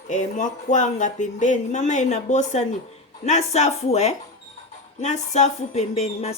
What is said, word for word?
E, mwakwanga pembeni. Mama ina bosa ni na safu eh. Na safu pembeni.